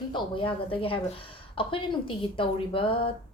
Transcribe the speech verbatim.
ꯇꯧꯕ ꯌꯥꯒꯗꯒꯦ ꯍꯥꯏꯕ ꯑꯩꯈꯣꯏꯅ ꯅꯨꯡꯇꯤꯒꯤ ꯇꯧꯔꯤꯕ